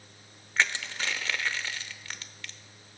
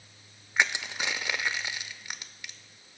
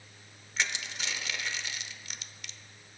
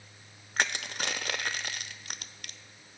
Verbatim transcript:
(no speech)